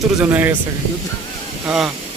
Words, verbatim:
সত্তর জন হয়ে গেছে। হ্যাঁ।